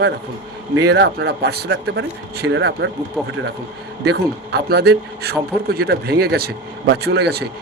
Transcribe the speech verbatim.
রাখুন। মেয়েরা আপনারা পার্সে রাখতে পারেন, ছেলেরা আপনার বুক পকেটে রাখুন। দেখুন আপনাদের সম্পর্ক যেটা ভেঙে গেছে বা চলে গেছে